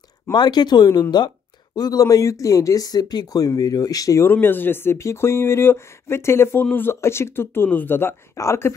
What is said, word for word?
Market oyununda uygulamayı yükleyince size Picoin veriyor. İşte yorum yazınca size Picoin veriyor. Ve telefonunuzu açık tuttuğunuzda da arka